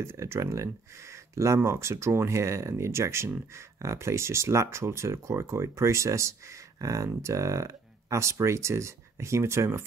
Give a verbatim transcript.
with adrenaline. The landmarks are drawn here, and the injection uh, placed just lateral to the coracoid process, and uh, aspirated a hematoma